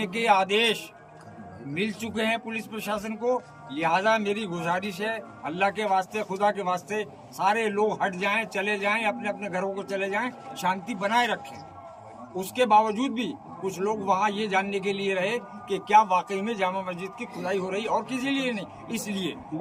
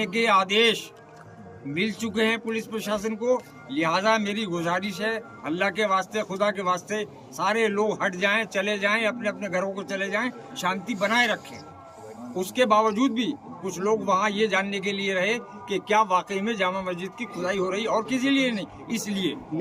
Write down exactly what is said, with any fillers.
के आदेश मिल चुके हैं पुलिस प्रशासन को, लिहाजा मेरी गुजारिश है अल्लाह के वास्ते, खुदा के वास्ते, सारे लोग हट जाएं, चले जाएं, अपने अपने घरों को चले जाएं, शांति बनाए रखें। उसके बावजूद भी कुछ लोग वहाँ ये जानने के लिए रहे कि क्या वाकई में जामा मस्जिद की खुदाई हो रही और किसी लिए नहीं, इसलिए